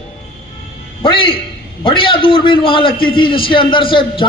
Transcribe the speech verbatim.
बड़ी बढ़िया दूरबीन वहां लगती थी जिसके अंदर से